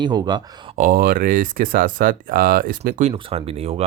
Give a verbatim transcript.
नहीं होगा और इसके साथ साथ इसमें कोई नुकसान भी नहीं होगा।